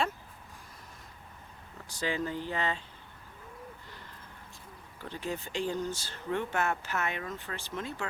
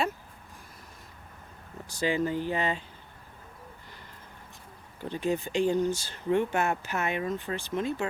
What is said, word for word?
Not saying I uh, got to give Ian's rhubarb pie a run for its money, but